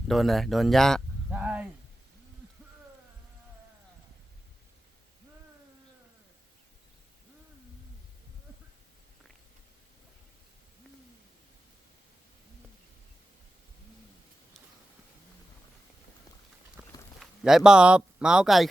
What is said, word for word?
โดนอะไรโดนหญ้าใช่ยายบอบมาเอาไก่